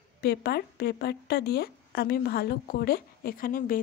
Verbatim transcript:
paper পেপারটা দিয়ে আমি ভালো করে এখানে